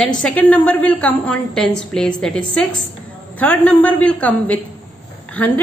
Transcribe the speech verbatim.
Then second number will come on tens place, that is six. Third number will come with one hundred